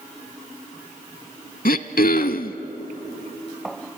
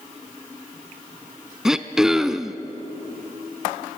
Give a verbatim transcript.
(no speech)